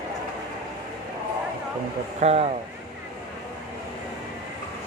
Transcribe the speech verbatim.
ทำกับข้าว